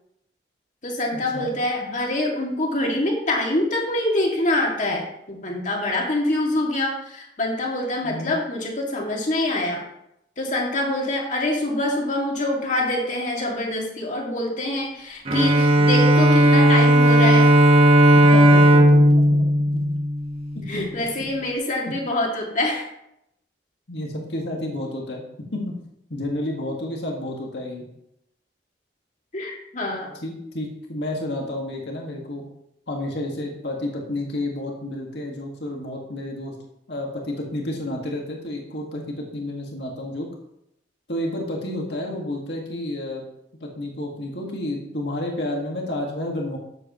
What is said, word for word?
तो संता अच्छा। बोलता है, अरे उनको घड़ी में टाइम तक नहीं देखना आता है। तो बंता बड़ा कंफ्यूज हो गया। बंता बोलता है, हम्म। मतलब मुझे कुछ समझ नहीं आया। तो संता बोलता है, अरे सुबह सुबह मुझे उठा देते हैं जबरदस्ती और बोलते हैं कि देखो कितना टाइम हो रहा है। वैसे ये मेरे साथ भी बहुत होता है। ये सबके साथ ही बहुत होता है। जनरली बहुतों के साथ बहुत होता है ये। हाँ। ठीक ठीक, मैं सुनाता हूँ एक है ना मेरे को। हमेशा जैसे पति पत्नी के बहुत मिलते हैं जोक्स, और बहुत मेरे दोस्त पति पत्नी पे सुनाते रहते हैं, तो एक और पति पत्नी में मैं सुनाता हूँ जोक। तो एक बार पति होता है, वो बोलता है कि अ, पत्नी को अपनी को कि तुम्हारे प्यार में मैं ताजमहल बनवाऊं।